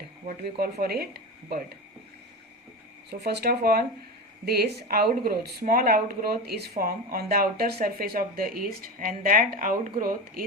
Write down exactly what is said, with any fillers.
what we call for it bud. So first of all, this outgrowth, small outgrowth is formed on the outer surface of the yeast, and that outgrowth is